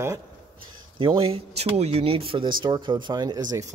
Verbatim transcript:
The only tool you need for this door code find is a